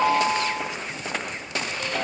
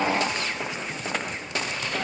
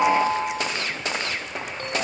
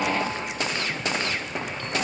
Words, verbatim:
(no speech)